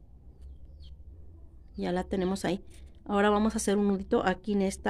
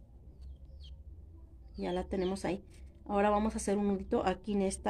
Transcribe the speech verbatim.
Ya la tenemos ahí. Ahora vamos a hacer un nudito aquí en esta